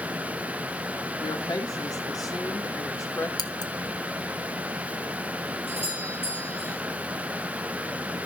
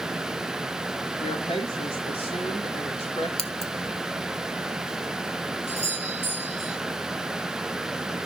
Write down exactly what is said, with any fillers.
Your intentions to see and express